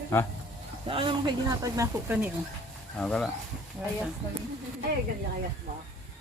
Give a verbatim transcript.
Ha? Saan naman kayo ginatag na ako kanina? Ah, wala. Ayas. Ay, ganyan ayas mo.